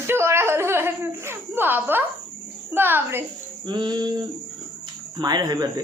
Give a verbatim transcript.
করা হলো বাবা বাপরে মায়ের হ্যাপি বার্থডে